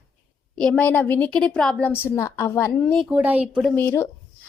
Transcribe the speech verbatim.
ఏమైనా వినికిడి ప్రాబ్లమ్స్ ఉన్నా అవన్నీ కూడా ఇప్పుడు మీరు